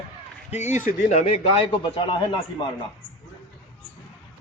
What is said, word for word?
कि इस दिन हमें गाय को बचाना है, ना कि मारना।